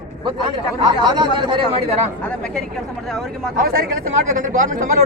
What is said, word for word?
ಮಾಡಿದಾರಾ mechanic ಕೆಲಸ ಮಾಡಿದ್ರೆ ಅವರಿಗೆ ಮಾತ್ರ ಕೆಲಸ ಮಾಡ್ಬೇಕಂದ್ರೆ ಗೌರ್ಮೆಂಟ್